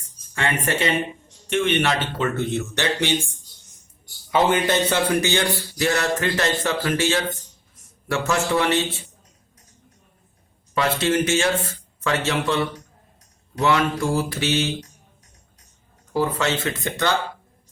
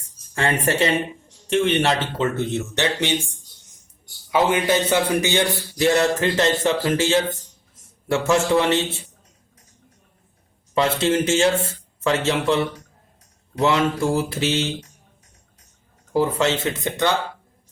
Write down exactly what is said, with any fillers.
and second q is not equal to zero. That means how many types of integers? There are three types of integers. The first one is positive integers. For example, one, two, three, four, five, et cetera.